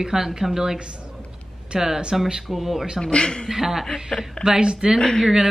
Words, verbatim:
We couldn't come to like to summer school or something like that. But I just didn't think you were gonna